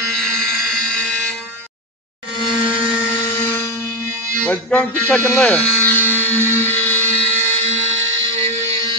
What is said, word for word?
Let's go into second layer.